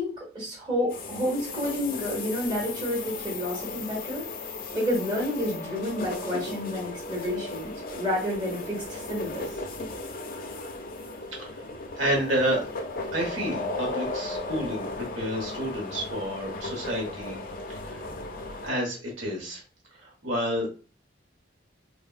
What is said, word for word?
s- ho- homeschooling, uh, you know, nurtures the curiosity better because learning is driven by questions and explorations rather than a fixed syllabus. And uh, I feel public schooling prepares students for society as it is, while